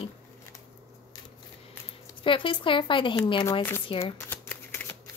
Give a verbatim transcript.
Spirit, please clarify the Hangman noises here.